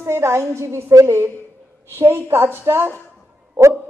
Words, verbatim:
আইনজীবী সেলের সেই কাজটা